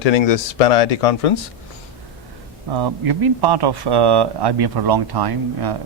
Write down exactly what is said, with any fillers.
attending this Pan I I T conference? Uh, you've been part of uh, I B M for a long time. Uh,